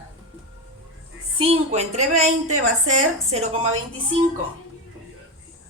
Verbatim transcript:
cinco entre veinte va a ser cero coma veinticinco.